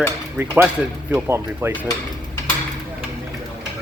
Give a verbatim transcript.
Requested fuel pump replacement.